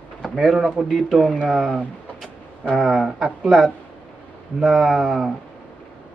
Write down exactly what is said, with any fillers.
Meron ako ditong uh, uh, aklat na